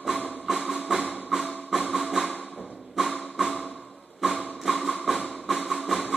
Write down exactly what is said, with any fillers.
(no speech)